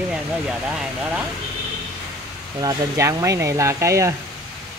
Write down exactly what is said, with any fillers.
Em đó giờ đã hàng nữa đó. Là tình trạng máy này là cái